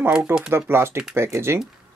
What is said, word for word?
out of the plastic packaging.